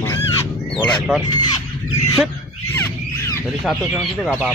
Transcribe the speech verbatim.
Bola ekor. Sip. Dari satu sama situ nggak apa-apa.